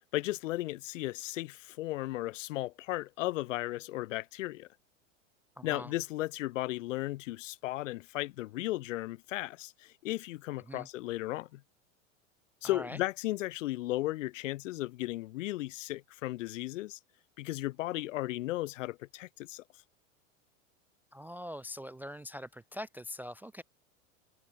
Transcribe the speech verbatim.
by just letting it see a safe form or a small part of a virus or a bacteria. Now, Uh-huh. this lets your body learn to spot and fight the real germ fast if you come Mhm. across it later on. All So, right. vaccines actually lower your chances of getting really sick from diseases because your body already knows how to protect itself. Oh, so it learns how to protect itself. Okay.